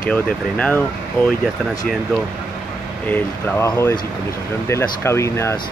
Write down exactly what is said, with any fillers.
Chequeos de frenado. Hoy ya están haciendo el trabajo de sincronización de las cabinas